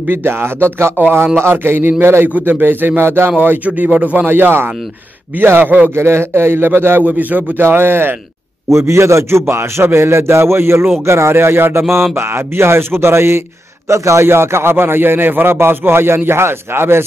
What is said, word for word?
bidda dadka oo aan la arkaynin meel ay ku dambeysay maadaama oo ay judhiiba dhufanayaan biyaha xoogga leh ee labada webi soo butaaceen webiyada Jubba Shabeelle Daawo iyo Luuq Ganaare ayaa dhammaanba biyaha isku daray dadka ayaa ka cabanaya inay farabaas ku hayaan yaxaaska